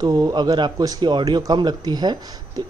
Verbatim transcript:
तो अगर आपको इसकी ऑडियो कम लगती है तो